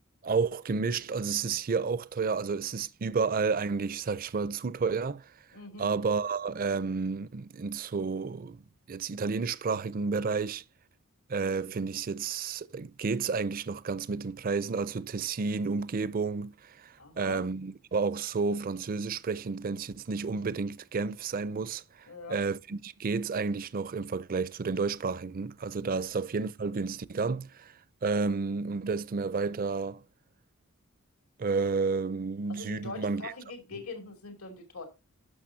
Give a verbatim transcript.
Auch gemischt, also es ist hier auch teuer, also es ist überall eigentlich, sag ich mal, zu teuer. Mhm. Aber ähm, in so jetzt italienischsprachigen Bereich äh, finde ich es jetzt, geht's eigentlich noch ganz mit den Preisen, also Tessin, Umgebung, Aha. ähm, aber auch so französisch sprechend, wenn es jetzt nicht unbedingt Genf sein muss, Ja. äh, finde ich, geht's eigentlich noch im Vergleich zu den deutschsprachigen. Also da ist es auf jeden Fall günstiger. Ähm, und desto mehr weiter ähm, Also Süden man geht. deutschsprachige Gegenden sind dann die teuer.